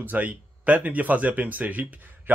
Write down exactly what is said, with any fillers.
aí, pretende fazer a P M Sergipe, já